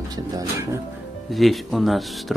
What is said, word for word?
Дальше. Здесь у нас